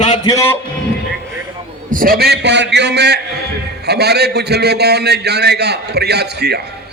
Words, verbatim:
साथियों, सभी पार्टियों में हमारे कुछ लोगों ने जाने का प्रयास किया।